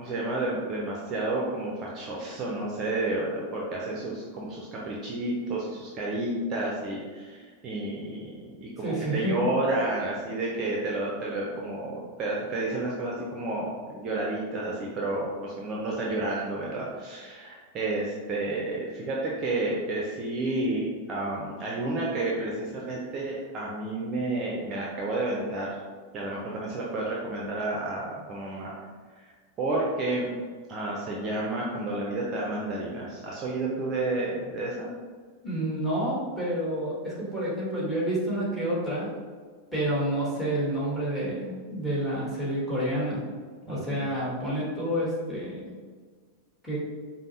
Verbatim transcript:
se llama? De- demasiado como fachoso, no sé, de- porque hace sus, como sus caprichitos y sus caritas y, y, y Sí, como que sí. te lloran, así de que te lo, te lo como, te, te dicen las cosas así como lloraditas, así, pero pues uno no está llorando, ¿verdad? Este, fíjate que, que sí, am, hay una que precisamente a mí me, me la acabo de aventar, y a lo mejor también se la puedes recomendar a, a- a tu mamá, porque ah, se llama Cuando la vida te da mandarinas. ¿Has oído tú de, de esa? No, pero es que, por ejemplo, yo he visto una que otra, pero no sé el nombre de, de la serie coreana. O Ujú. sea, ponle tú este.